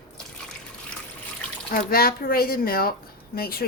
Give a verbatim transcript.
evaporated milk. Make sure